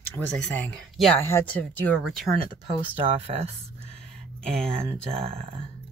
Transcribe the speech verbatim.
what was I saying? Yeah, I had to do a return at the post office, and uh,